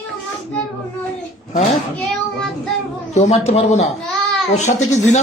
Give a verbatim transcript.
হ্যাঁ কেউ মারতে পারবো না। ওর সাথে কি জিনা